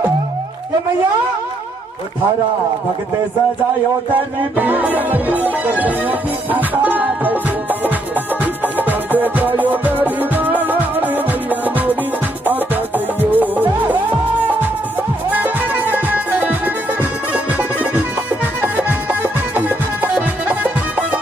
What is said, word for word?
ये मैया थारा भक्त सजायो तेरी